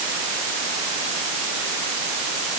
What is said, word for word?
(no speech)